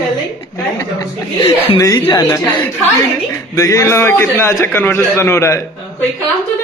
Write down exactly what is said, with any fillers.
नहीं जाना। देखिए इन लोगों में कितना अच्छा कन्वर्सेशन हो रहा है। कोई काम तो